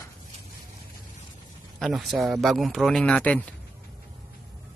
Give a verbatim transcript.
ano sa bagong pruning natin.